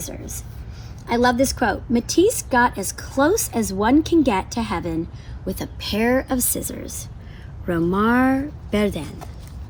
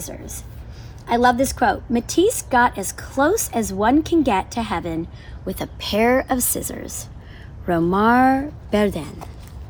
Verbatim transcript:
I love this quote. Matisse got as close as one can get to heaven with a pair of scissors. Romare Berdin.